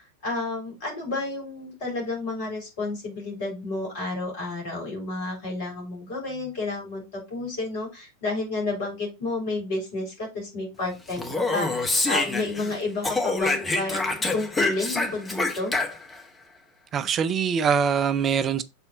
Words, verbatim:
Um, ano ba yung talagang mga responsibilidad mo araw-araw, yung mga kailangan mong gawin, kailangan mong tapusin 'no? Dahil nga nabanggit mo may business ka ta's may part-time ka pa. Ah, Fluorescenen may mga iba ka pa bang parang Kohlenhydrate tungkulin bukod dito? sind Actually, ah, meron